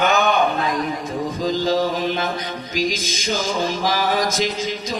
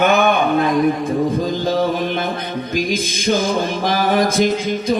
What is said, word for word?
নাই তো হলো না বিশ্ব মাঝে।